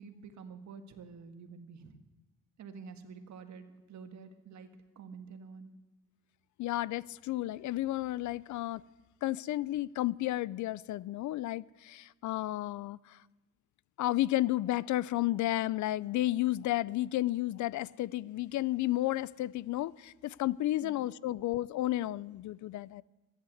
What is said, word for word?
become a virtual human being. Everything has to be recorded, uploaded, liked, commented on. Yeah, that's true. Like everyone are like uh constantly compared themselves, no? Like uh uh, we can do better from them, like they use that, we can use that aesthetic, we can be more aesthetic, no? This comparison also goes on and on due to that.